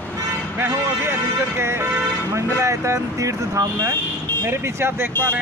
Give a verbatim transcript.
मैं हूँ अभी अलीगढ़ के मंगलायतन तीर्थ धाम में। मेरे पीछे आप देख पा रहे हैं